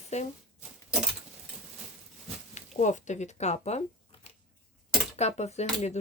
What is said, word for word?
Кофта від Капа. Капа взагалі дуже